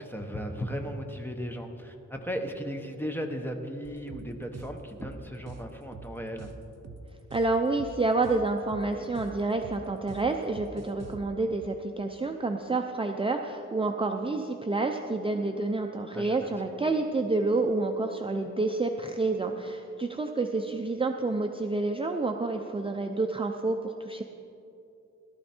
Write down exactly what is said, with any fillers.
Ça va vraiment motiver les gens. Après, est-ce qu'il existe déjà des applis ou des plateformes qui donnent ce genre d'infos en temps réel? Alors oui, si avoir des informations en direct ça t'intéresse, je peux te recommander des applications comme Surfrider ou encore Visiplage qui donnent des données en temps Ah, je réel sur la note. qualité de l'eau ou encore sur les déchets présents. Tu trouves que c'est suffisant pour motiver les gens ou encore il faudrait d'autres infos pour toucher